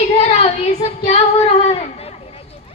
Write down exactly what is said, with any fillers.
इधर आओ, ये सब क्या हो रहा है?